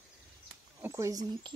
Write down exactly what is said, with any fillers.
uma coisinha aqui.